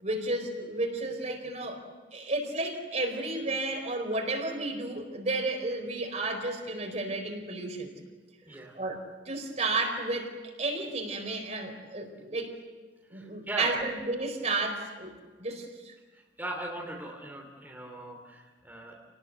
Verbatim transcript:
which is which is like, you know, it's like everywhere, or whatever we do there i- we are just, you know, generating pollutions. Yeah. Or to start with anything, I mean, uh, uh, like, mm, as Yeah. the day starts, just Yeah, I wanted to, you know, you know, uh,